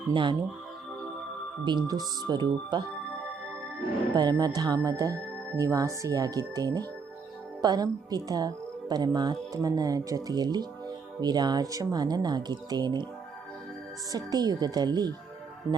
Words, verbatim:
ನಾನು ಬಿಂದು ಸ್ವರೂಪ ಪರಮಧಾಮದ ನಿವಾಸಿಯಾಗಿದ್ದೇನೆ. ಪರಂಪಿತ ಪರಮಾತ್ಮನ ಜೊತೆಯಲ್ಲಿ ವಿರಾಜಮಾನನಾಗಿದ್ದೇನೆ. ಸತ್ಯಯುಗದಲ್ಲಿ